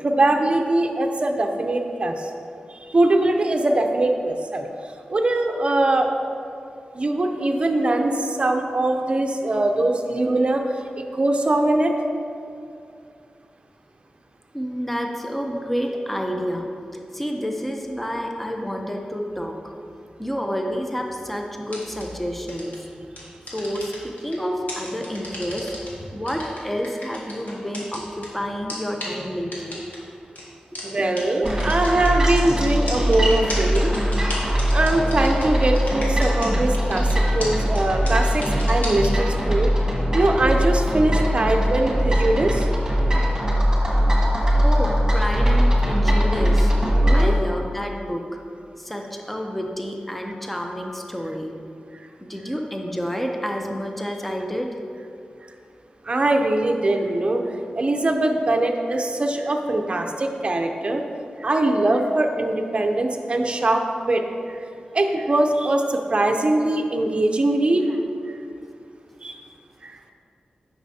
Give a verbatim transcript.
Probability, it's a definite plus. Portability is a definite plus. Sorry. Would you, uh, you would even run some of these uh, those Lumina Echo song in it? Mm, That's a great idea. See, this is why I wanted to talk. You always have such good suggestions. So, speaking of other interests, what else have you been occupying your time lately? Well, I have been doing a more of reading. I'm trying to get through some of these classicals, uh, classics I missed at school. You know, I just finished Pride and Prejudice. Oh, Pride and Prejudice. I love that book. Such a witty and charming story. Did you enjoy it as much as I did? I really did, you know. Elizabeth Bennet is such a fantastic character. I love her independence and sharp wit. It was a surprisingly engaging read.